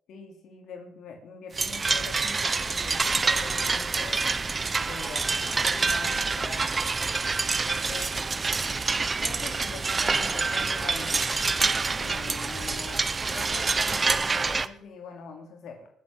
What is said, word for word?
Sí, sí, le me invierto mucho en eso. No sé si me ponga a invertir igual, ¿no? Como que me llama la atención y bueno, vamos a hacerlo.